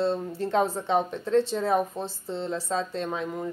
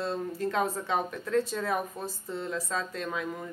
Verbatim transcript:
din cauza că au petrecere, au fost lăsate mai mult